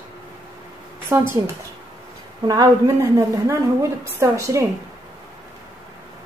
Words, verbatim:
سنتيمتر، ونعاود من هنا لهنا نهود بستة وعشرين